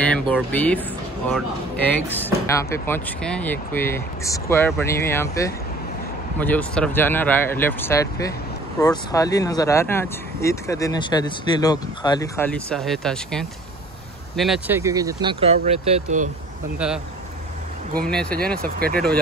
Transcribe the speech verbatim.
lamb और beef और eggs। यहाँ पे पहुँच चुके हैं। ये कोई स्क्वायर बनी हुई है यहाँ पे। मुझे उस तरफ जाना है, राइट लेफ्ट साइड पे। रोड्स खाली नज़र आ रहे हैं। आज ईद का दिन है शायद, इसलिए लोग खाली खाली सा है ताशकंद। दिन अच्छा है क्योंकि जितना क्राउड रहता है तो बंदा घूमने से जो है ना सफोकेटेड हो जाता है।